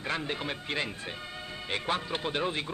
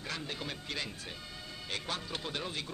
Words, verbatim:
grande come Firenze, e quattro poderosi gruppi